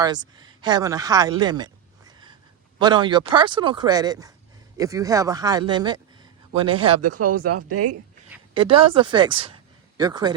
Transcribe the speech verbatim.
as having a high limit. But on your personal credit, if you have a high limit when they have the close off date, it does affect your credit.